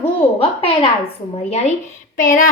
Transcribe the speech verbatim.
हो होगा पैरा इस उम्र, यानी पैरा